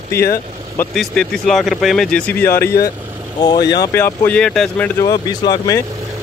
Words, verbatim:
है बत्तीस तैंतीस लाख रुपए में जेसीबी आ रही है। और यहाँ पे आपको ये अटैचमेंट जो है बीस लाख में